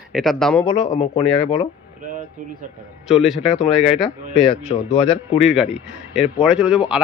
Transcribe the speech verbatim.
এটার দামও বলো এবং কোন ইয়ারে বলো। চল্লিশ হাজার টাকা চল্লিশ হাজার টাকা তোমরা এই গাড়িটা পেয়ে যাচ্ছ, দু হাজার কুড়ির গাড়ি। এরপরে চলে যাবো